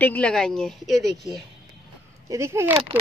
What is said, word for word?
टिक लगाई हैं। ये देखिए, ये दिख रही है आपको,